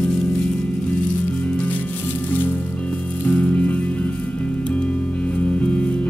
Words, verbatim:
(no speech)